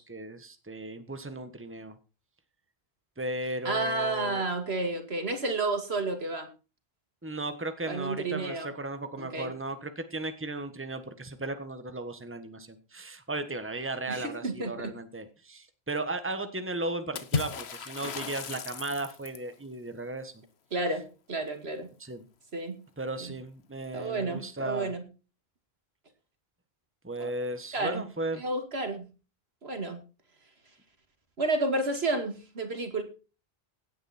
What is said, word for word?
que este, impulsan un trineo. Pero... Ah, ok, ok. No es el lobo solo que va, No, creo que va en no, un ahorita me estoy trineo. acordando un poco Ok. mejor. No, creo que tiene que ir en un trineo porque se pelea con otros lobos en la animación. Oye, tío, la vida real habrá sido realmente. Pero a- algo tiene el lobo en particular, porque si no dirías la camada fue de, y de regreso. Claro, claro, claro. Sí, Sí. pero sí, Está me bueno, está gusta. bueno. Pues bueno, Buscar, voy fue. a buscar. Bueno, buena conversación de película.